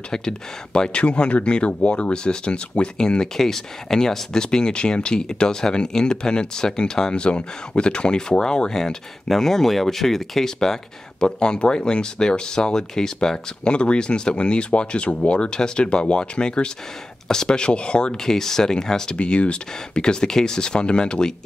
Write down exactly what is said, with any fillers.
protected by two hundred meter water resistance within the case. And yes, this being a G M T, it does have an independent second time zone with a twenty-four hour hand. Now normally I would show you the case back, but on Breitling's they are solid case backs. One of the reasons that when these watches are water tested by watchmakers, a special hard case setting has to be used because the case is fundamentally